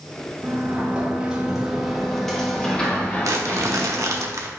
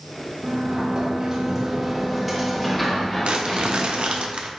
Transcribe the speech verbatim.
(no speech)